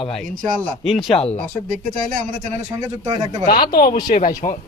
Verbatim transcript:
ভাই ইনশাআল্লাহ ইনশাআল্লাহ। দর্শক দেখতে চাইলে আমাদের চ্যানেলের সঙ্গে যুক্ত হয়ে থাকতে পারে। তা তো অবশ্যই ভাই,